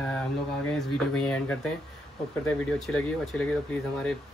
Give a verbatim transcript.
हम लोग आ गए, इस वीडियो को यहीं एंड करते हैं। होप करते हैं वीडियो अच्छी लगी हो अच्छी लगी तो प्लीज़ हमारे